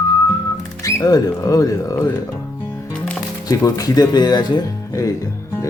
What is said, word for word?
ওরে বাবা ওরে বাবা ওরে বাবা চিকুর খিদে পেয়ে গেছে এই যে